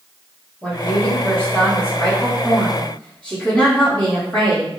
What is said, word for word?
When Beauty perched on his frightful form, she could not help being afraid,